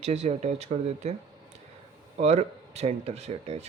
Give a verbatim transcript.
नीचे से अटैच कर देते हैं और सेंटर से अटैच